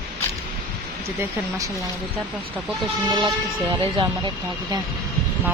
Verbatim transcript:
যে দেখেন মাশাআল্লাহ আমাদের চারপাশটা কত সুন্দর লাগতেছে। আর এই যে আমার একটা